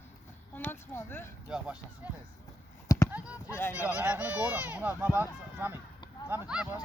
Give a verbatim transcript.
Ondan çıkmadı. Yok başlasın tez. Yok ayağını doğru. Buna bak Zamit. Zamit buna bak.